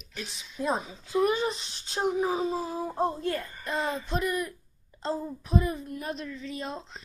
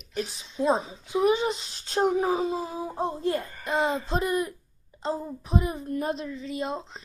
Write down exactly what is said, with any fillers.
It's horrible. So we'll just chill normal. Oh yeah. Uh, put it. I'll put another video.